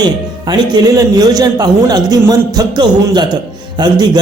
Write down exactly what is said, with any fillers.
आणि केलेलं नियोजन पाहून अगदी मन थक्क होऊन जातं. अगदी